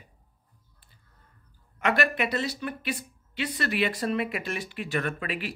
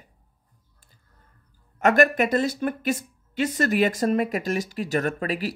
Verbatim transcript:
अगर कैटलिस्ट में किस किस रिएक्शन में कैटलिस्ट की जरूरत पड़ेगी